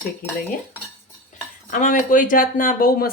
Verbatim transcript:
શેકી લઈએ. આમાં મેં કોઈ જાતના બહુ